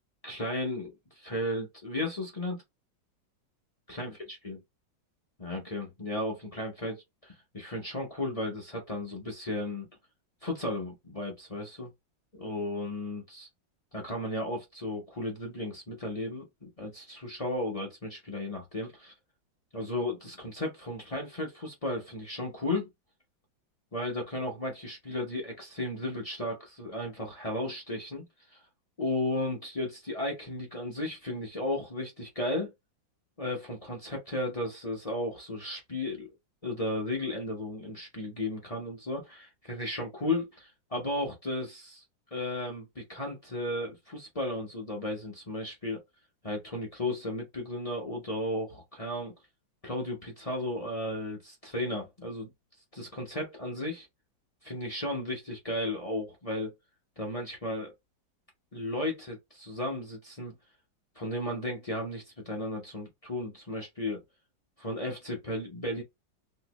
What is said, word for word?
Kleinfeld, wie hast du es genannt? Kleinfeldspiel. Ja, okay. Ja, auf dem Kleinfeld. Ich finde schon cool, weil das hat dann so ein bisschen Futsal-Vibes, weißt du? Und da kann man ja oft so coole Dribblings miterleben, als Zuschauer oder als Mitspieler, je nachdem. Also das Konzept von Kleinfeldfußball finde ich schon cool, weil da können auch manche Spieler, die extrem dribbelstark sind, einfach herausstechen. Und jetzt die Icon League an sich finde ich auch richtig geil, weil vom Konzept her, dass es auch so Spiel- oder Regeländerungen im Spiel geben kann und so, finde ich schon cool. Aber auch, dass ähm, bekannte Fußballer und so dabei sind, zum Beispiel halt Toni Kroos, der Mitbegründer, oder auch, keine Ahnung, Claudio Pizarro als Trainer. Also das Konzept an sich finde ich schon richtig geil, auch weil da manchmal Leute zusammensitzen, von denen man denkt, die haben nichts miteinander zu tun. Zum Beispiel von F C Berlin